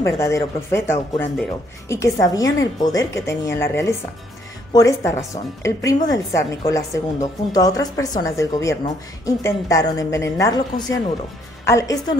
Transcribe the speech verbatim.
verdadero profeta o curandero y que sabían el poder que tenía en la realeza. Por esta razón, el primo del zar Nicolás segundo, junto a otras personas del gobierno, intentaron envenenarlo con cianuro. Al esto no